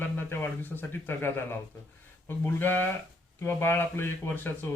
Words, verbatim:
मुलांना त्या वाढदिवसासाठी तगादा लावतं. मग मुलगा किंवा बाळ आपलं एक वर्षाचं